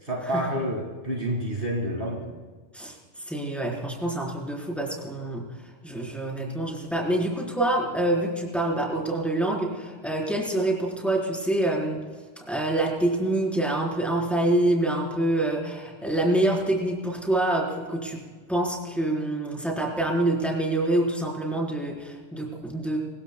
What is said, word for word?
Ça part, heu, plus d'une dizaine de langues. C'est ouais, franchement, c'est un truc de fou parce qu'on je je honnêtement, je sais pas. Mais du coup, toi, heu, vu que tu parles, bah, autant de langues, heu, quelle serait pour toi, tu sais, hem, heu, la technique un peu infaillible, un peu, heu, la meilleure technique pour toi, pour que tu penses que, mmh, ça t'a permis de t'améliorer ou tout simplement de de de